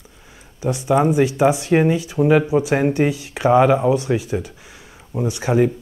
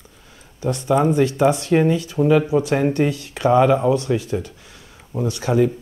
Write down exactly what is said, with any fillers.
dass dann sich das hier nicht hundertprozentig gerade ausrichtet. Und es